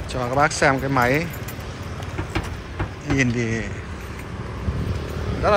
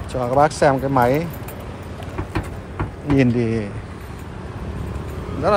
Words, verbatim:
Cho các bác xem cái máy. Nhìn thì rất là